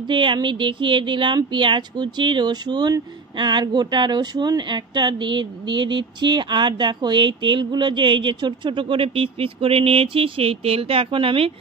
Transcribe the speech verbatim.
মধ্যে আমি দেখিয়ে দিলাম পেঁয়াজ কুচি, রসুন আর গোটা রসুন একটা দিয়ে দিয়ে দিচ্ছি। আর দেখো এই তেলগুলো যে এই যে ছোট ছোট করে পিস পিস করে নিয়েছি সেই তেলটা এখন আমি